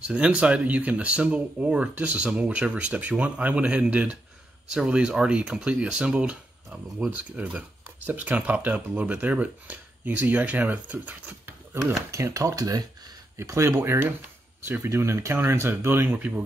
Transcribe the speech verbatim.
So the inside you can assemble or disassemble, whichever steps you want. I went ahead and did several of these already completely assembled. Um, the woods, or the steps kind of popped up a little bit there, but you can see you actually have a, th th th can't talk today, a playable area. So if you're doing an encounter inside a building where people